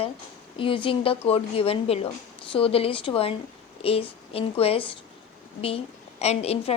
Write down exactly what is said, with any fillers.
using the code given below. So the list one is inquest, B, and in front